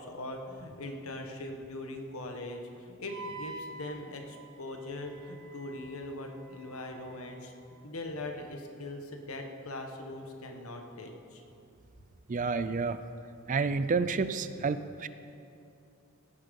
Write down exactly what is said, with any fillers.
or internship during college. It gives them exposure to real work environments. They learn skills that classrooms cannot teach. Yeah, yeah. And internships help